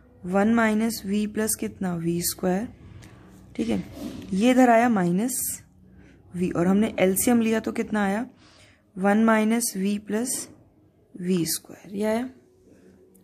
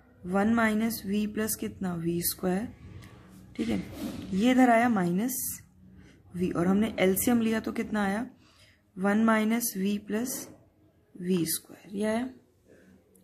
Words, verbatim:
One minus we plus कितना we square, ठीक है। ये इधर आया माइनस वी और हमने एलसीएम लिया तो कितना आया one minus we plus we square, ये आया।